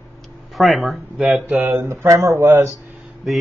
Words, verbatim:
primer. That uh, and the primer was